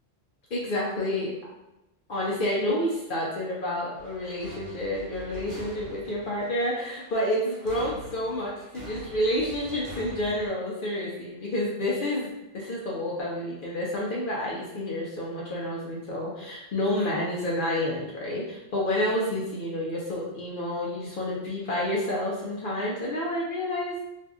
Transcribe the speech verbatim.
Exactly. Honestly, I know we started about a relationship, your relationship with your partner, but it's grown so much to just relationships in general, seriously, because this is this is the world that we live in. There's something that I used to hear so much when I was little. No man is an island, right? But when I was little, you know, you're so emo, you just want to be by yourself sometimes. And now I realize